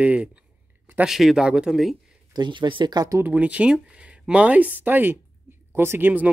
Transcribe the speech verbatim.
Tá cheio d'água também. Então a gente vai secar tudo bonitinho. Mas tá aí. Conseguimos não